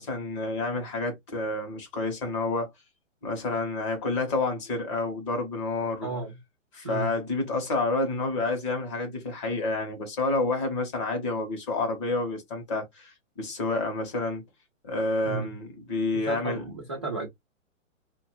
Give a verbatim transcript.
مثلًا يعمل حاجات مش كويسة، إن هو مثلًا هي كلّها طبعًا سرقة وضرب نار، آه، إمم. فدي بتأثّر على الواحد إن هو بيبقى عايز يعمل الحاجات دي في الحقيقة يعني، بس هو لو واحد مثلًا عادي هو بيسوق عربية وبيستمتع بالسواقة مثلًا، إمم، آمم، بيستمتع بيعمل بيستمتع بأج